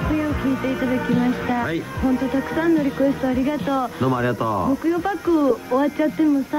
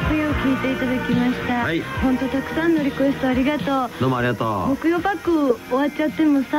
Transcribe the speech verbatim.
木曜聞いていただきました。はい。本当たくさんのリクエストありがとう。どうもありがとう。木曜パック終わっちゃってもさ。